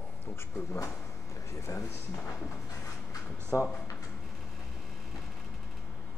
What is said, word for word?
Donc je peux me les faire ici, comme ça.